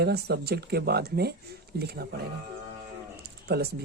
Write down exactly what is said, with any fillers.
Subject के बाद में लिखना पड़ेगा प्लस भी।